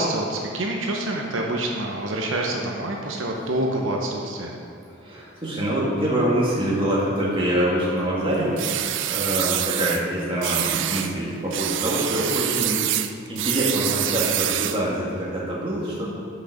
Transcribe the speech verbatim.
Вот с какими чувствами ты обычно возвращаешься домой после вот долгого отсутствия? Слушай, ну вот первая мысль была, как только я вышел на вокзале, э, такая, не знаю, мысль по поводу того, что очень интересно возвращаться сюда, где ты когда-то был, что